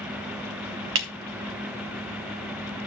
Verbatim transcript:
(no speech)